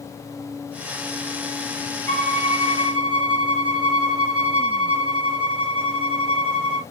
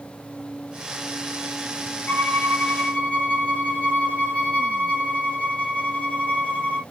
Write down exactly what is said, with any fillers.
(no speech)